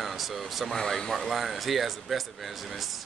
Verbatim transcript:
So somebody like Mark Lyons, he has the best advantage in this